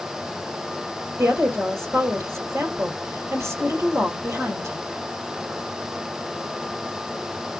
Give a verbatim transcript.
The other dolls followed this example and scooted along behind.